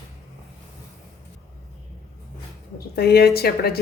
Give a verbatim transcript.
તૈયાર છે આપણા